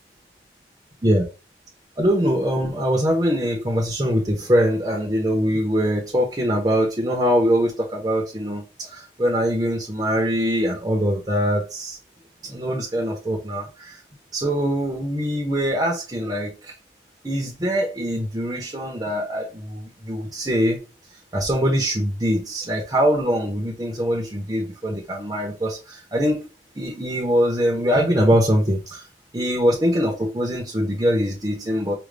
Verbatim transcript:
Yeah. I don't know. Um, I was having a conversation with a friend, and you know, we were talking about, you know, how we always talk about, you know, when are you going to marry and all of that, you know, this kind of talk now. So we were asking, like, is there a duration that uh, you you would say that somebody should date? Like, how long would you think somebody should date before they can marry? Because I think he, he was um, we were arguing about something. He was thinking of proposing to the girl he's dating, but